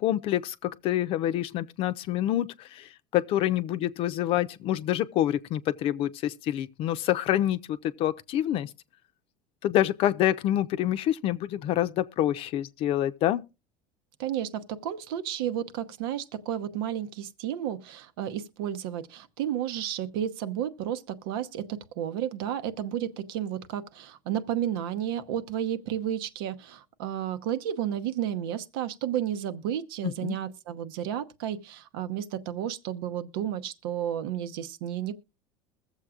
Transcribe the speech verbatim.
комплекс, как ты говоришь, на пятнадцать минут, который не будет вызывать, может, даже коврик не потребуется стелить, но сохранить вот эту активность, то даже когда я к нему перемещусь, мне будет гораздо проще сделать, да? Конечно, в таком случае, вот как знаешь, такой вот маленький стимул э, использовать, ты можешь э, перед собой просто класть этот коврик, да, это будет таким вот как напоминание о твоей привычке. А, Клади его на видное место, чтобы не забыть э, Мгм. заняться вот зарядкой, а, вместо того, чтобы вот думать, что ну, мне здесь не, не